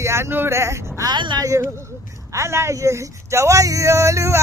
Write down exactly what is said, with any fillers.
ìyanu rẹ̀ aláyé aláyé jọ̀wọ́ yìí Olúwa.